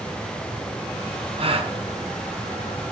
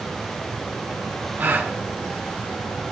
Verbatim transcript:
(no speech)